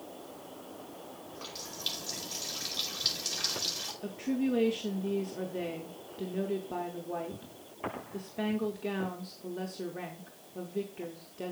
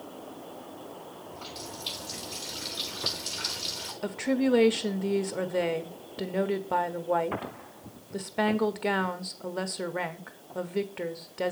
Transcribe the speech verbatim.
Of tribulation these are they, denoted by the white, the spangled gowns a lesser rank, of victors